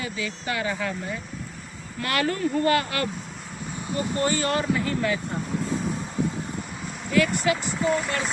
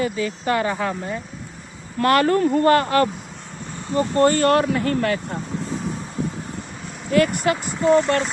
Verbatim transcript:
देखता रहा मैं, मालूम हुआ अब वो कोई और नहीं मैं था। एक शख्स को बरस